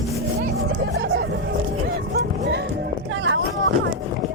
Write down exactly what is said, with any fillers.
ข้างหลังมันมอง